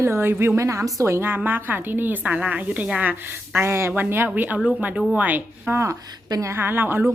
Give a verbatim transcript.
เลยวิวแม่น้ำสวยงามมากค่ะที่นี่ศาลาอยุธยาแต่วันนี้วิเอาลูกมาด้วยก็เป็นไงคะเราเอาลูก